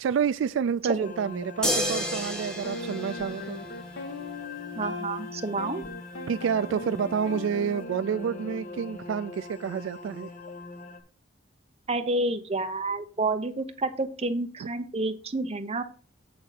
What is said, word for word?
चलो इसी से मिलता चलो। जुलता मेरे पास एक और सवाल है, अगर आप सुनना चाहो तो। हाँ हाँ सुनाओ। ठीक है यार, तो फिर बताओ मुझे, बॉलीवुड में किंग खान किसे कहा जाता है? अरे यार, बॉलीवुड का तो किंग खान एक ही है ना।